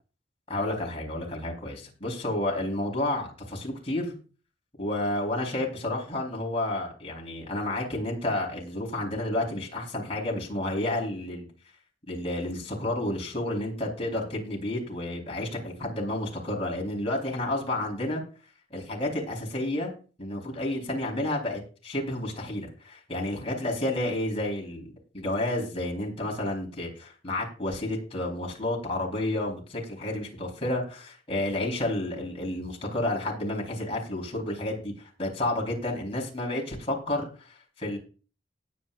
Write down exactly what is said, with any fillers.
هقول لك على حاجه هقول لك على حاجه كويسه. بص، هو الموضوع تفاصيله كتير، و... وانا شايف بصراحه ان هو، يعني انا معاك ان انت الظروف عندنا دلوقتي مش احسن حاجه، مش مهيئه لل... لل... للاستقرار وللشغل، ان انت تقدر تبني بيت ويبقى عيشتك لحد ما مستقره. لان دلوقتي احنا اصبح عندنا الحاجات الاساسيه اللي المفروض اي انسان يعملها بقت شبه مستحيله. يعني الحاجات الاساسيه اللي هي ايه، زي الجواز، زي ان انت مثلا ت... معاك وسيله مواصلات، عربيه، موتوسيكل، الحاجات دي مش متوفره. آه، العيشه ال- ال- المستقره على حد ما من حيث الاكل والشرب، الحاجات دي بقت صعبه جدا. الناس ما بقتش تفكر في ال...